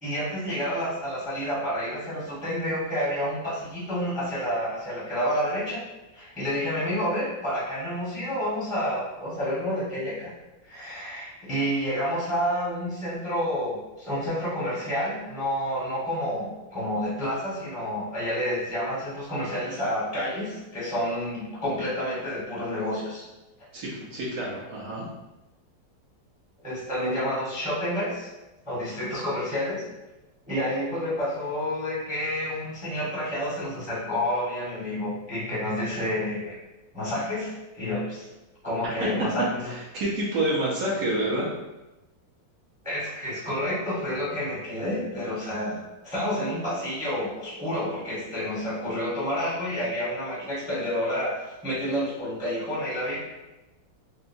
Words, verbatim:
Y antes de llegar a la, a la salida para ir hacia nuestro hotel, veo que había un pasillito un- hacia la, hacia la que daba a la derecha. Y le dije a mi amigo, a ver, para acá no hemos ido, vamos a, vamos a verlo de qué hay acá. Y llegamos a un centro, o sea, un centro comercial, no, no como, como de plaza, sino allá les llaman centros comerciales a calles que son completamente de puros negocios. Sí, sí, claro. Ajá. Es también llamados shopping malls o distritos comerciales. Y ahí pues me pasó de que un señor trajeado se nos acercó a mí y a mi amigo y que nos dice masajes. Y yo, pues, ¿cómo que masajes? ¿Qué tipo de masaje, verdad? Es que es correcto, fue lo que me quedé, pero o sea, estábamos en un pasillo oscuro porque este, nos ocurrió tomar algo y había una máquina expendedora metiéndonos por un callejón, ahí la vi.